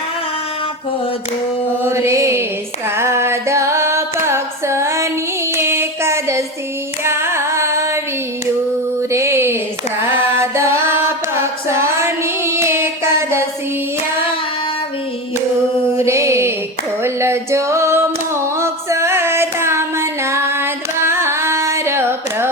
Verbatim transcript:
રાખજો રે શ્રાદ્ધ પક્ષની એકાદશી આવ્યું રે શ્રાદ્ધ પક્ષની એકાદશી આવ્યું રે ખોલજો